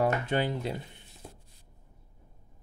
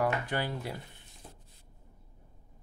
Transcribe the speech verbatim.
I'll join them.